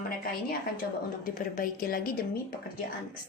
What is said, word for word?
Mereka ini akan coba untuk diperbaiki lagi demi pekerjaan